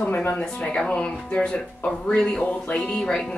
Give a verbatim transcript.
I told my mom this when I got home. There's a, a really old lady right in